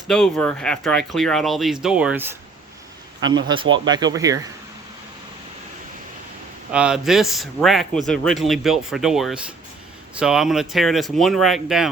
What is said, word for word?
over after I clear out all these doors. I'm gonna just walk back over here. Uh, this rack was originally built for doors, so I'm gonna tear this one rack down.